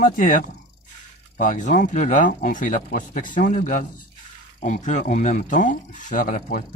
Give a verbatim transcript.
matière. Par exemple, là, on fait la prospection de gaz. On peut en même temps faire la prospection